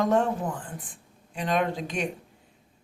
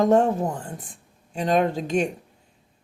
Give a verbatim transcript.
loved ones in order to get